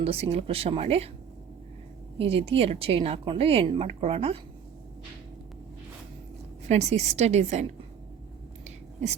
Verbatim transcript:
ಒಂದು single crochet ಮಾಡಿ ಈ ರೀತಿ ಎರಡು ಚೈನ್ ಹಾಕ್ಕೊಂಡು ಎಂಡ್ ಮಾಡ್ಕೊಳ್ಳೋಣ ಫ್ರೆಂಡ್ಸ್. ಇಷ್ಟೇ ಡಿಸೈನ್, ಇಷ್ಟ